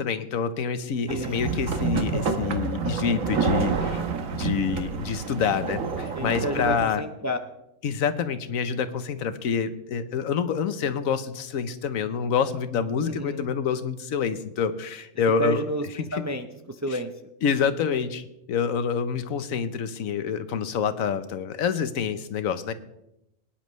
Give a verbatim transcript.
também. Então eu tenho esse esse meio que esse esse jeito de de de estudar, né. Ele te Mas ajuda a pra concentrar. exatamente, me ajuda a concentrar, porque, eh, eu eu não eu não sei, eu não gosto de silêncio também, eu não gosto muito da música, mas também Uhum. não gosto muito do silêncio, então Se eu perde eu nos pensamentos com o silêncio. exatamente, eu eu eu me concentro, assim, eu eu quando o celular tá tá às vezes tem esse negócio, né.